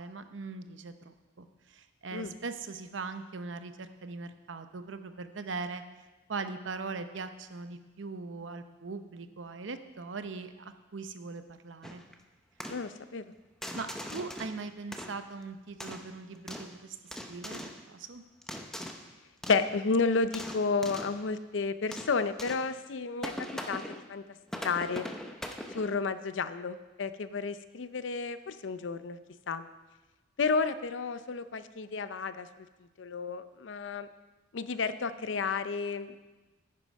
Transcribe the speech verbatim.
ma non dice troppo. Eh, Mh. Spesso si fa anche una ricerca di mercato proprio per vedere quali parole piacciono di più al pubblico, ai lettori a cui si vuole parlare. Non lo sapevo. Ma tu hai mai pensato a un titolo per un libro che potresti scrivere per caso? Beh, non lo dico a molte persone, però sì, mi è capitato di fantasticare su un romanzo giallo eh, che vorrei scrivere forse un giorno, chissà. Per ora però ho solo qualche idea vaga sul titolo, ma mi diverto a creare